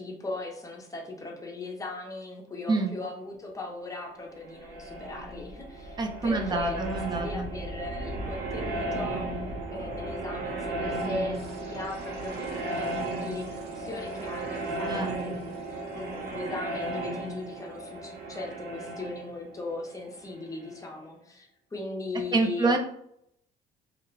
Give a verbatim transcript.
tipo e sono stati proprio gli esami in cui ho Mh. più avuto paura proprio di non superarli, Eh, com'è andata? perché Com'è sia andata? per il contenuto, ehm, dell'esame in sé per sé, sia proprio per l'evoluzione che ha in Eh. realtà un esame dove ti giudicano su c certe questioni molto sensibili, diciamo. E che Quindi influe